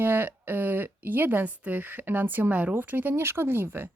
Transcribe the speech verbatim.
Jeden z tych enancjomerów, czyli ten nieszkodliwy,